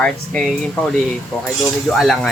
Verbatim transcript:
Parts kay Pauli ko, kay do medyo alangan.